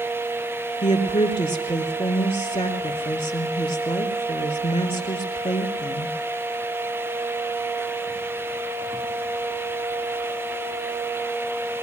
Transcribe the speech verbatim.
He approved his faithfulness, sacrificing his life for his master's plaything.